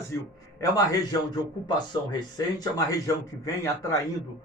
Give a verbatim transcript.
Brasil é uma região de ocupação recente, é uma região que vem atraindo